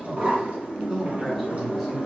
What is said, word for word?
Oh, no, that's wrong.